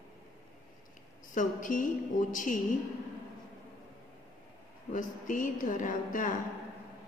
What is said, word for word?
સૌથી ઓછી વસ્તી ધરાવતા